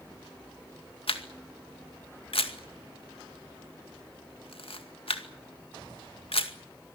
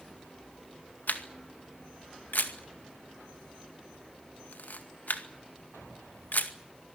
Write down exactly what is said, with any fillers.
(no speech)